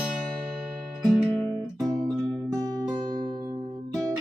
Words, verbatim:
(no speech)